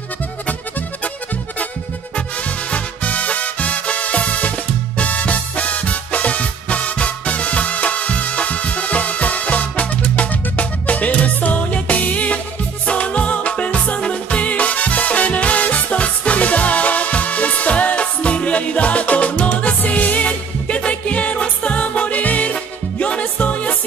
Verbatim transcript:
Pero estoy aquí, solo pensando en ti, en esta oscuridad. Esta es mi realidad, por no decir que te quiero hasta morir. Yo me estoy haciendo